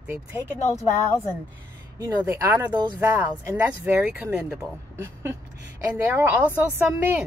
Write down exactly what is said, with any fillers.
They've taken those vows and, you know, they honor those vows. And that's very commendable. And there are also some men